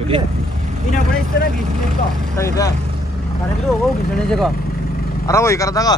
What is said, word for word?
Oke. Ini apa istilahnya gini kok? Tadi kan. Karena itu oh gini aja kok. Araw, ikarata ka?